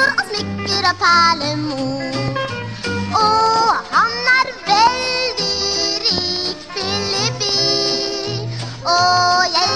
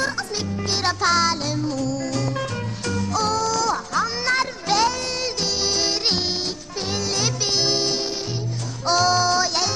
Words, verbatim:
og slikker av perlemor. Og han er veldig rik, Philippi. Og jeg